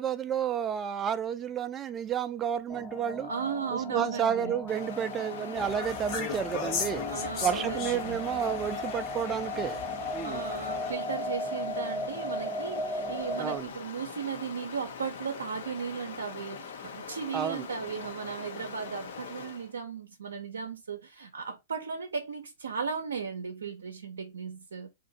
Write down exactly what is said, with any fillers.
హైదరాబాద్‌లో ఆ రోజుల్లోనే నిజాం గవర్నమెంట్ వాళ్ళు ఆ! ఉస్మాన్ అవునవునండి. సాగరు, గండిపేట ఇవన్నీ అలాగే తవ్వించారు గదండీ! వర్షపు నీరునేమో ఒడిసి పట్టుకోవడానికే. ఆ! హ్మ్. ఫిల్టర్ చేసి ఎంత అండి మనకి ఈ మనకి అవును. ఇప్పుడు మూసీ నది నీళ్ళు అప్పట్లో తాగే నీళ్ళంట అవి. మంచి అవును. నీళ్ళంట అవి. మన హైదరాబాద్ అప్పట్లోనే నిజామ్స్ మన నిజామ్స్ అ అప్పట్లోనే టెక్నిక్స్ చాలా ఉన్నాయండి ఫిల్ట్రేషన్ టెక్నిక్స్.